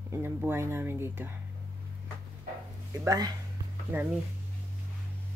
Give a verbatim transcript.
Yun ang buhay namin dito. Diba? Nami.